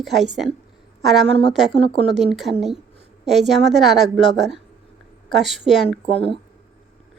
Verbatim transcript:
খাইছেন আর আমার মতো এখনও কোনো দিন খান নাই। এই যে আমাদের আর এক ব্লগার কাশফি অ্যান্ড কোমো।